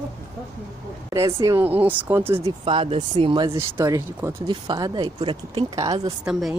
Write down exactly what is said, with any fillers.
Parece uns contos de fada, assim, umas histórias de conto de fada. E por aqui tem casas também.